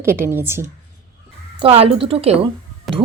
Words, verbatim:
কেটে নিয়েছি। তো আলু দুটোকেও